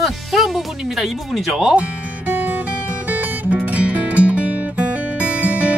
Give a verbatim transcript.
그런 부분입니다. 이 부분이죠.